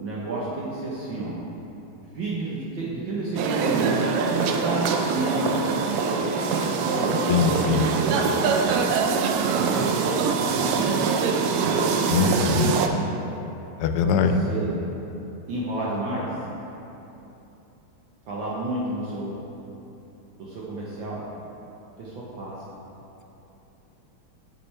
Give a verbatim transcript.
O negócio tem que ser assim, ó. Vídeo de trinta segundos. É verdade. Você enrola mais, falar muito no seu, no seu comercial, a pessoa passa.